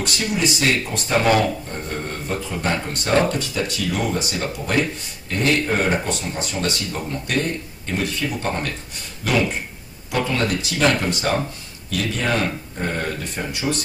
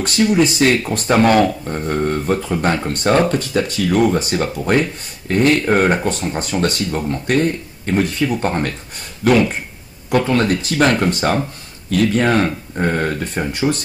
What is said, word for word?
Donc si vous laissez constamment euh, votre bain comme ça, petit à petit l'eau va s'évaporer et euh, la concentration d'acide va augmenter et modifier vos paramètres. Donc quand on a des petits bains comme ça, il est bien euh, de faire une chose,